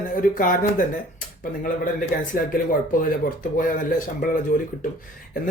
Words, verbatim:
ഒരു കാരണം തന്നെ ഇപ്പം നിങ്ങളിവിടെ എൻ്റെ ക്യാൻസൽ ആക്കിയാലും കുഴപ്പമൊന്നുമില്ല, പുറത്ത് പോയാൽ നല്ല ശമ്പളമുള്ള ജോലി കിട്ടും എന്ന്